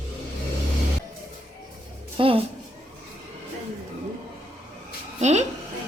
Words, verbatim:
হুম হুম